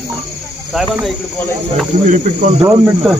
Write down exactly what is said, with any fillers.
साहेबांना इकडे बोलायचं दोन मिनिटं